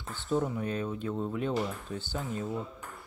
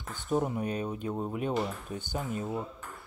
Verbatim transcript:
в сторону, я его делаю влево, то есть Саня его